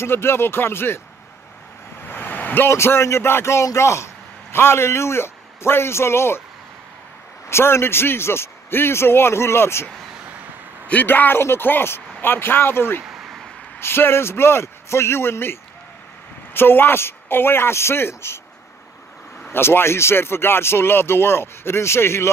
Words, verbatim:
the devil comes in. Don't turn your back on God. Hallelujah. Praise the Lord. Turn to Jesus. He's the one who loves you. He died on the cross of Calvary, shed his blood for you and me to wash away our sins. That's why he said, for God so loved the world. It didn't say he loved